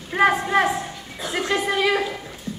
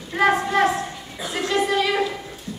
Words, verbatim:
Place, place, c'est très sérieux.